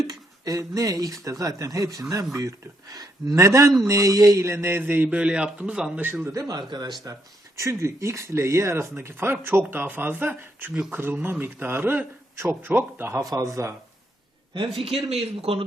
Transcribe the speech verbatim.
E, nx de zaten hepsinden büyüktü. Neden ny ile nz'yi böyle yaptığımız anlaşıldı değil mi arkadaşlar? Çünkü x ile y arasındaki fark çok daha fazla. Çünkü kırılma miktarı çok çok daha fazla. Hemfikir miyiz bu konuda?